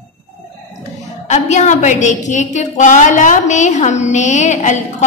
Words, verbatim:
अब यहाँ पर देखिए कि क़ाला में हमने अल